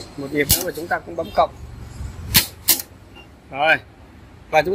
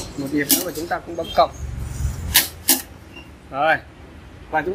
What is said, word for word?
một điểm nữa và chúng ta cũng bấm cộng rồi. Và chúng